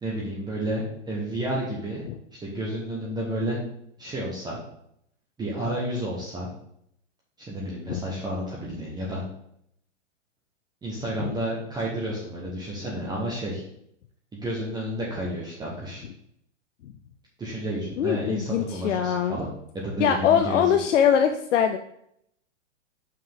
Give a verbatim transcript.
ne bileyim böyle e, V R gibi işte gözünün önünde böyle şey olsa, bir arayüz olsa, işte ne bileyim mesaj falan atabildiğin ya da Instagram'da kaydırıyorsun böyle düşünsene ama şey gözünün önünde kayıyor işte akış. Düşünce gücünde Ne insanı ilginç bulamıyorsun ya. falan. Ya da ne Ya bileyim on, video onu izliyorsun. şey olarak isterdim.